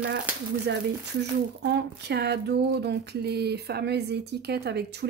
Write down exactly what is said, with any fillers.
Là, vous avez toujours en cadeau donc les fameuses étiquettes avec tous